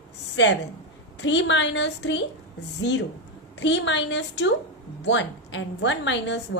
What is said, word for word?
seven. three minus three, zero. three minus two, one. And one minus one.